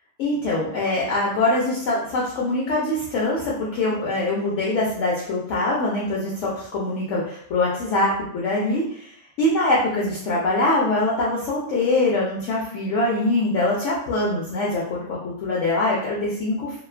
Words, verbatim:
Então, eh, agora a gente só só se comunica à distância, porque eu, eh, eu mudei da cidade que eu estava, né, então a gente só se comunica por WhatsApp, por ali. E na época que a gente trabalhava, ela estava solteira, não tinha filho ainda, ela tinha planos, né, de acordo com a cultura dela: "Ah, eu quero ter cinco